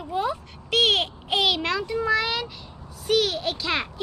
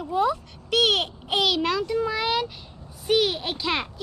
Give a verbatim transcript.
A wolf, B, a mountain lion, C, a cat.